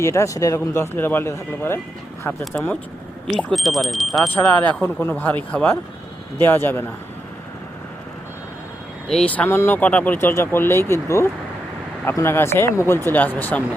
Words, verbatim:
যেটা সেটা এরকম দশ লিটার বালতি থাকলে পরে হাফ চা চামচ ইউজ করতে পারেন। তাছাড়া আর এখন কোনো ভারী খাবার দেওয়া যাবে না। এই সামান্য কটা পরিচর্যা করলেই কিন্তু আপনার কাছে মুকুল চলে আসবে সামনে।